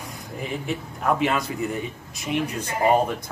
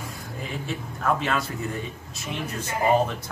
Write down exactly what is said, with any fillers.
it, it, I'll be honest with you, that it changes all the time.